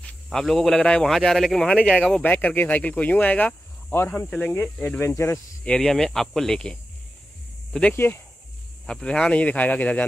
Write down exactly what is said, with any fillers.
आप लोगों को लग रहा है वहाँ जा रहा है, लेकिन वहाँ नहीं जाएगा, वो बैक करके साइकिल को यूँ आएगा और हम चलेंगे एडवेंचरस एरिया में आपको लेके। तो देखिए अब रेहान नहीं दिखाएगा किधर जाना।